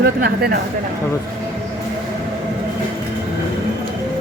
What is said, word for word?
তুমি হাতে নাও হাতে নাও